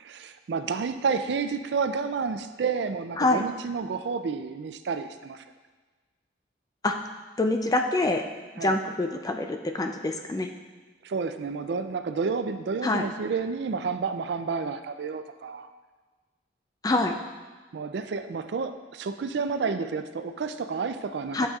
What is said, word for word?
ま、大体平日は我慢して、もうなんか土はい。日のご褒美にしたりしてます。あ、土日だけジャンクはい。フード食べるって感じですかね？そうですね、もうどなんか土曜日土曜日のはい。昼に、ま、ハンバま、ハンバーガー食べようとか。はい。もうですが、ま、と食事はまだいいんですが、ちょっとお菓子とかアイスとかはなんかは